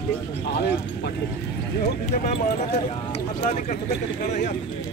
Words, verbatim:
ਸਾਰੇ ਪੱਟ ਜੇ ਹੋ ਕਿਤੇ ਮੈਂ ਮਾਨਾ ਤੇ ਅੱਲਾ ਦੀ ਕਰਤ ਤੇ ਕਦ ਖੜਾ ਯਾਰ